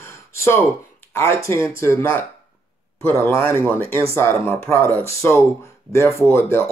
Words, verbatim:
So I tend to not put a lining on the inside of my products. So therefore, the